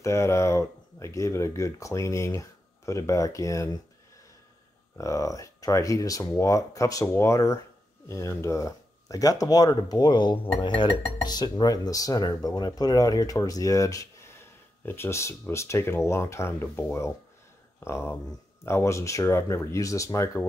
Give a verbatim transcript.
that out. I gave it a good cleaning, put it back in, uh, tried heating some water, cups of water, and uh, I got the water to boil when I had it sitting right in the center, but when I put it out here towards the edge, it just was taking a long time to boil. Um, I wasn't sure. I've never used this microwave